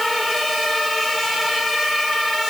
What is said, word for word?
(no speech)